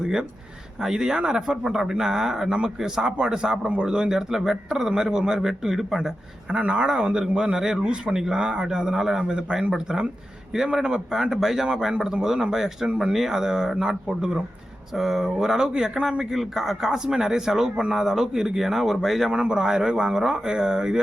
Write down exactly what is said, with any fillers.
இது ஏன் நான் ரெஃபர் பண்ணுறேன் அப்படின்னா, நமக்கு சாப்பாடு சாப்பிடும்பொழுதோ இந்த இடத்துல வெட்டுறது மாதிரி ஒரு மாதிரி வெட்டும் இடுப்பாண்ட, ஆனால் நாடா வந்து இருக்கும்போது நிறைய லூஸ் பண்ணிக்கலாம். அது அதனால் நம்ம இதை பயன்படுத்துகிறோம். இதே மாதிரி நம்ம பேண்ட்டு பைஜாமா பயன்படுத்தும் போதும் நம்ம எக்ஸ்டெண்ட் பண்ணி அதை நாட் போட்டுக்கிறோம். ஸோ ஓரளவுக்கு எக்கனாமிக்கல் கா காசுமே நிறைய செலவு பண்ணாத அளவுக்கு இருக்குது. ஏன்னா ஒரு பைஜாமா நம்ம ஒரு ஆயிரம் ரூபாய்க்கு வாங்குகிறோம். இதே